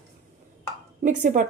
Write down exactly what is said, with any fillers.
mixie పట్టు